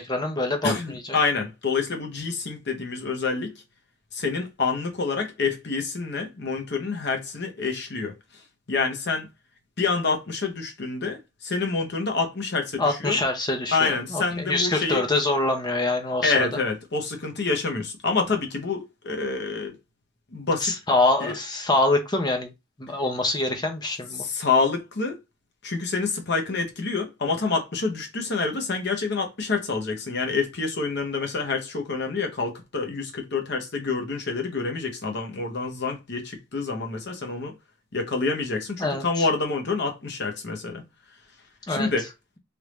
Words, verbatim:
ekranın böyle batmayacak. Aynen. Dolayısıyla bu G-Sync dediğimiz özellik senin anlık olarak F P S'inle monitörünün hertzini eşliyor. Yani sen bir anda altmışa düştüğünde senin monitöründe altmış hertz'e düşüyor. altmış hertz'e düşüyor. Aynen. Sen okay. de yüz kırk dörde şeyi... zorlamıyor yani o evet, sırada. Evet evet. O sıkıntı yaşamıyorsun. Ama tabii ki bu e, basit. Sa- e, sağlıklı mı yani? Olması gereken bir şey mi bu? Sağlıklı. Çünkü senin spike'ını etkiliyor. Ama tam altmışa düştüğü senaryoda sen gerçekten altmış hertz alacaksın. Yani F P S oyunlarında mesela hertz çok önemli ya. Kalkıp da yüz kırk dört hertz'te gördüğün şeyleri göremeyeceksin. Adam oradan zank diye çıktığı zaman mesela sen onu yakalayamayacaksın. Çünkü evet. tam o arada monitörün altmış hertz mesela. Şimdi evet.